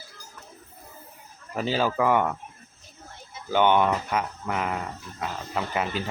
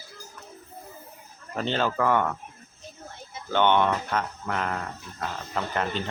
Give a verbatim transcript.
ตอนนี้เราก็รอพระมาทำการบิณฑ